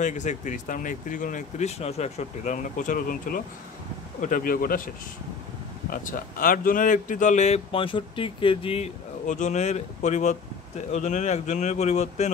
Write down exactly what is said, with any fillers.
হয়ে গেছে একত্রিশ, তার মানে একত্রিশ গুণ একত্রিশ নয়শো একষট্টি, তার মানে কোচার ওজন ছিল ওটা বিয়োগ ওটা শেষ। আচ্ছা, আট জনের একটি দলে পঁয়ষট্টি কেজি ওজনের পরিবর্তে ওজনের একজনের পরিবর্তে